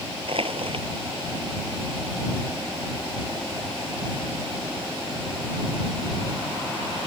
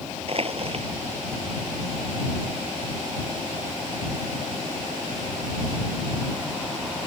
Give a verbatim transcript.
(no speech)